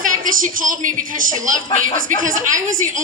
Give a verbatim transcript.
The fact that she called me because she loved me, it was because I was the only